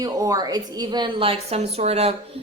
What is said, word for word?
or it's even like some sort of